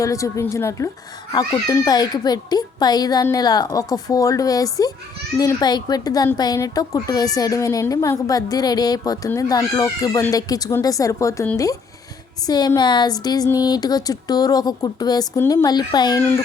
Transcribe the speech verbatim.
చూపించినట్లు ఆ కుట్టుని పైకి పెట్టి పై దాన్ని ఇలా ఒక ఫోల్డ్ వేసి దీన్ని పైకి పెట్టి దానిపైన కుట్టు వేసేయడమేనండి. మనకు బద్దీ రెడీ అయిపోతుంది. దాంట్లోకి బొందెక్కించుకుంటే సరిపోతుంది. సేమ్ యాజ్ ఇట్ ఈజ్ నీట్గా చుట్టూరు ఒక కుట్టు వేసుకుని మళ్ళీ పైనుండి